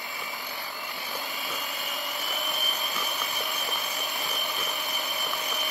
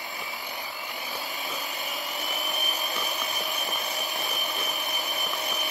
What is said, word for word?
(no speech)